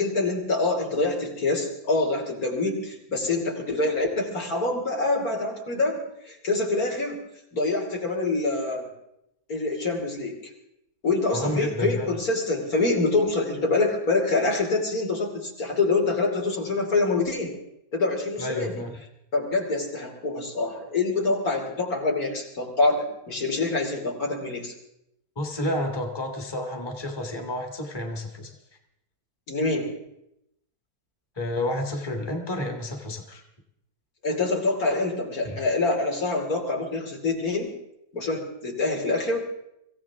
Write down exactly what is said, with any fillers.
جدا ان انت اه انت ضيعت الكاس، اه ضيعت الدوري، بس انت كنت بتريح لعيبتك، فحرام بقى بعد عملت كل ده تنسى في الاخر ضيعت كمان الشامبيونز ليج. وانت اصلا فريق فريق كونسيستنت، فريق بتوصل، انت بقالك بقالك اخر ثلاث سنين انت وصلت، لو انت غلبت هتوصل مش الفاينل مرتين ثلاثة وعشرين وسنه، فبجد يستحقوها الصراحه. ايه المتوقع؟ تتوقع مين يكسب؟ توقعاتك مش مش اللي احنا عايزين، توقعاتك مين يكسب؟ بص لا انا توقعت الصراحه الماتش يخلص يا اما واحد صفر يا اما صفر صفر. لمين؟ آه واحد صفر للانتر يا اما صفر صفر. انت لازم تتوقع الانتر مش... آه لا انا الصراحه متوقع ممكن يخلص اتنين اتنين برشلونه تتاهل في الاخر